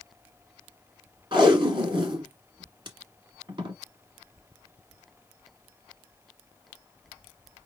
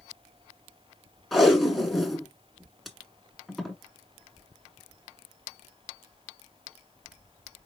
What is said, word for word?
(no speech)